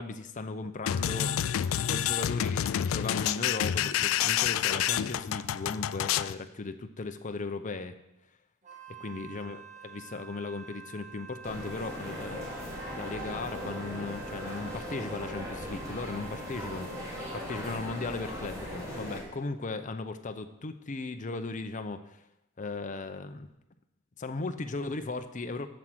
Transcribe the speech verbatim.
si stanno comprando giocatori che stanno giocando in Europa, perché comunque la Champions League comunque eh, racchiude tutte le squadre europee e quindi diciamo è vista come la competizione più importante, però eh, la Lega Araba non, cioè, non partecipa alla Champions League, loro non partecipano, partecipano al mondiale per club. Vabbè, comunque hanno portato tutti i giocatori, diciamo, eh, sono molti giocatori forti europei